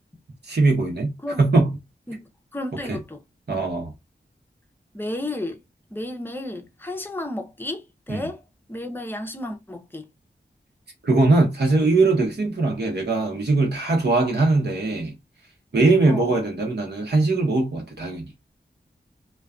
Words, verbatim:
십이 고이네. 그럼, 음, 그럼 또 오케이. 이것도. 어, 매일, 매일매일 한식만 먹기 음. 대 매일매일 양식만 먹기. 그거는 사실 의외로 되게 심플한 게 내가 음식을 다 좋아하긴 하는데 매일매일 어. 먹어야 된다면 나는 한식을 먹을 것 같아, 당연히.